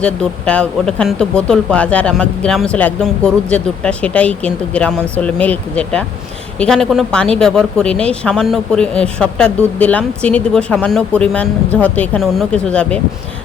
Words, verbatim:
যে দুধটা ওখানে তো বোতল পাওয়া যায়, আর আমার গ্রাম অঞ্চলে একদম গরুর যে দুধটা সেটাই কিন্তু গ্রাম অঞ্চলে মিল্ক যেটা। এখানে কোনো পানি ব্যবহার করি নেই, সামান্য পরি সবটা দুধ দিলাম, চিনি দিব সামান্য পরিমাণ, যেহেতু এখানে অন্য কিছু যাবে।